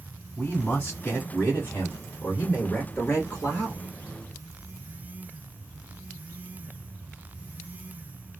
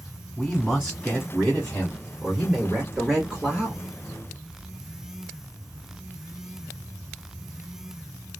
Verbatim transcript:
We must get rid of him, or he may wreck the Red Cloud.